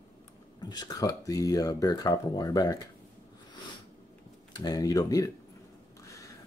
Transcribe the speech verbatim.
just cut the uh, bare copper wire back, and you don't need it.